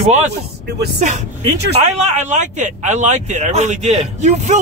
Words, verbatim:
It was. It was, it was so interesting. I, li I liked it. I liked it. I really did. You feel